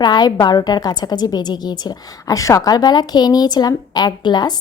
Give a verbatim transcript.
প্রায় বারোটার কাছাকাছি বেজে গিয়েছিল। আর সকালবেলা খেয়ে নিয়েছিলাম এক গ্লাস